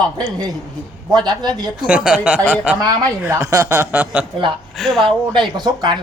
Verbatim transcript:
ต้องเพ่งให้บ่จักจะเดียดคือคนไปไปประมาไม่นี่ล่ะนี่ล่ะเรียกว่าได้ประสบการณ์